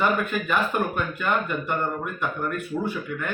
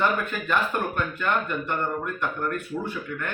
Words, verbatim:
हजारपेक्षा जास्त लोकांच्या जनता दरबारी तक्रारी सोडू शकले नाही.